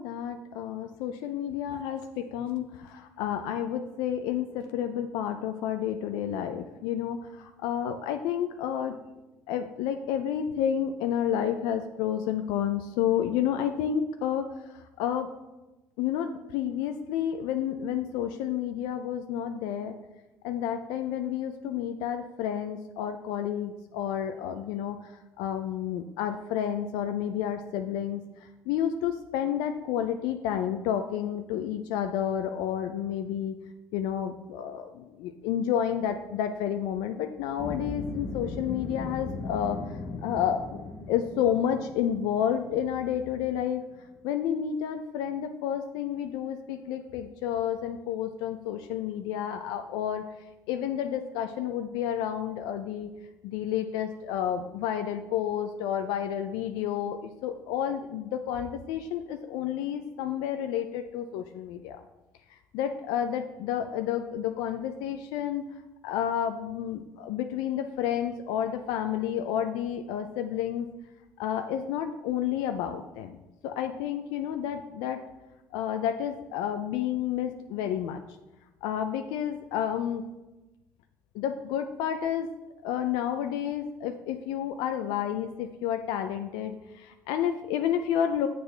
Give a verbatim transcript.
that uh, social media has become, uh, I would say, inseparable part of our day-to-day life. You know, uh, I think uh, ev- like everything in our life has pros and cons. So you know, I think uh, uh, you know previously when when social media was not there, and that time when we used to meet our friends or colleagues or um, you know um, our friends or maybe our siblings, we used to spend that quality time talking to each other or maybe you know uh, enjoying that that very moment. But nowadays since social media has uh, uh, is so much involved in our day to day life, when we meet our friend, the first thing we do is we click pictures and post on social media, uh, or even the discussion would be around uh, the the latest uh, viral post or viral video. So all the conversation is only somewhere related to social media, that uh, that the the the conversation um, between the friends or the family or the uh, siblings uh, is not only about them. So I think you know that that uh, that is uh, being missed very much, uh, because um, the good part is uh, nowadays if, if you are wise, if you are talented, and if even if you are look